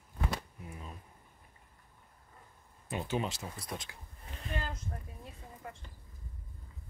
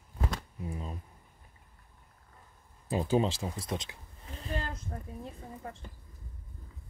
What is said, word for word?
No. O, tu masz tą chusteczkę. Wiem, że takie, nie chcę, nie patrzeć.